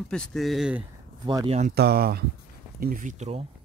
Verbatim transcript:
Peste varianta in vitro